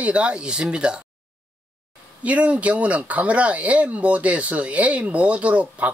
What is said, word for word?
차이가 있습니다. 이런 경우는 카메라 M 모드에서 A 모드로 바꾸는